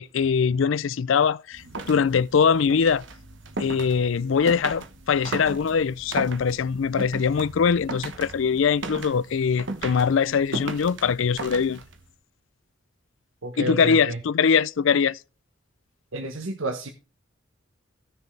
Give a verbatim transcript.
eh, yo necesitaba durante toda mi vida, eh, voy a dejar fallecer a alguno de ellos. O sea, me, parecía, me parecería muy cruel, entonces preferiría incluso eh, tomarla esa decisión yo para que ellos sobrevivan. Okay, ¿Y tú qué harías? Okay. ¿Tú qué harías? ¿Tú qué harías? En esa situación,